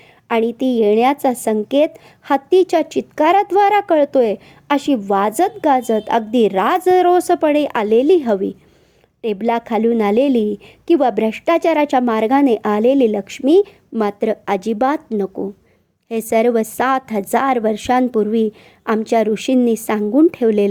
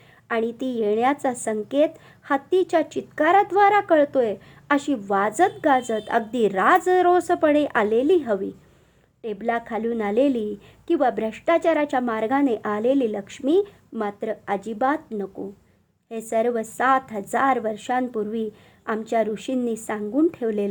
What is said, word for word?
आणि ती येण्याचा संकेत हत्तीच्या चित्काराद्वारा कळतोय अशी वाजत गाजत अगदी राजरोसपणे आलेली हवी. टेबलाखालून आलेली किंवा भ्रष्टाचाराच्या मार्गाने आलेली लक्ष्मी मात्र अजिबात नको. हे सर्व सात हजार वर्षांपूर्वी आमच्या ऋषींनी सांगून ठेवलेले